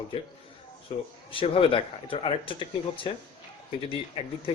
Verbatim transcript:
Object. So সেভাবে দেখা। এটার আরেকটা টেকনিক হচ্ছে আপনি যদি একদিক থেকে